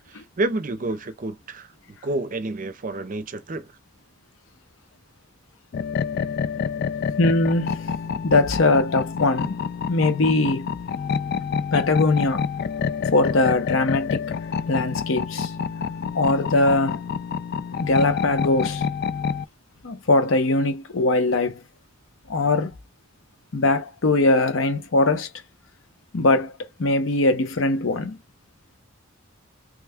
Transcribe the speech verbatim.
Where would you go if you could go anywhere for a nature trip? Hmm, that's a tough one. Maybe Patagonia for the dramatic landscapes, or the Galapagos for the unique wildlife, or back to a rainforest, but maybe a different one.